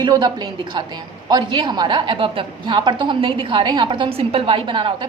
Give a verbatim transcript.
below the plane दिखाते हैं, और ये हमारा अबव द, यहाँ पर तो हम नहीं दिखा रहे हैं, यहाँ पर तो हम सिंपल वाई बनाना होता है,